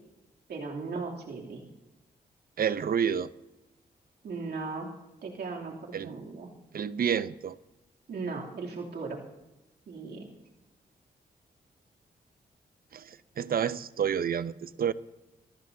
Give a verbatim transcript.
pero no se ve. El ruido. No, te queda una oportunidad. El, el viento. No, el futuro. Bien. Esta vez estoy odiando, te estoy